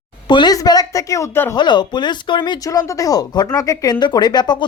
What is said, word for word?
Police barrack থেকে উদ্ধার হলো পুলিশ কর্মীর ঝুলন্ত দেহ। ঘটনাকে কেন্দ্র করে ব্যাপক